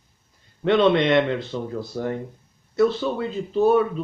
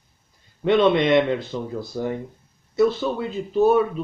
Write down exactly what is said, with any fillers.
Meu nome é Emerson Jossan, eu sou o editor do